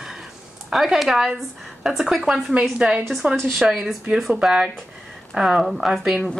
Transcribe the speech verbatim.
Okay guys, that's a quick one for me today. Just wanted to show you this beautiful bag. Um, I've been